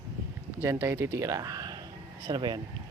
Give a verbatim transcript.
Diyan tayo titira. Saan ba yan?